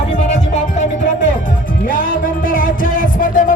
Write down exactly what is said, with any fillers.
अभिमानाची बाब काय मित्रांनो, यानंतर आजच्या या स्पर्धेमध्ये